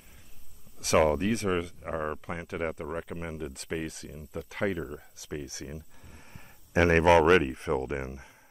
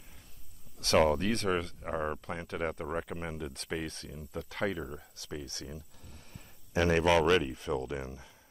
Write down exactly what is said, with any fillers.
So these are, are planted at the recommended spacing, the tighter spacing, and they've already filled in